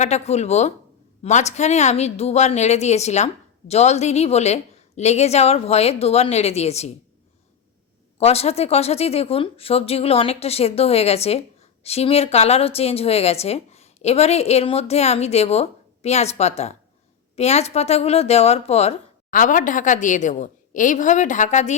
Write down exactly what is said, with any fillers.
ঢাকাটা খুলবো। মাঝখানে আমি দুবার নেড়ে দিয়েছিলাম, জল দিইনি বলে লেগে যাওয়ার ভয়ে দুবার নেড়ে দিয়েছি। কষাতে কষাতেই দেখুন সবজিগুলো অনেকটা সেদ্ধ হয়ে গেছে, শিমের কালারও চেঞ্জ হয়ে গেছে। এবারে এর মধ্যে আমি দেব পেঁয়াজ পাতা। পেঁয়াজ পাতাগুলো দেওয়ার পর আবার ঢাকা দিয়ে দেব। এইভাবে ঢাকা দিয়ে